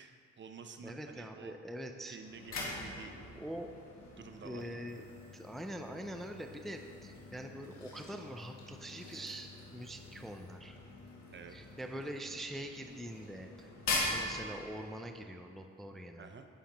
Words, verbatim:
olmasının Evet hani abi, o evet. şeyinde getirdiği O bir durum da var. e, aynen aynen öyle. Bir de yani böyle o kadar rahatlatıcı bir müzik ki onlar. Evet. Ya böyle işte şeye girdiğinde mesela ormana giriyor Lothlorien'e.